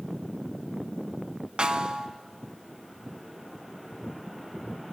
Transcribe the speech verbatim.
(no speech)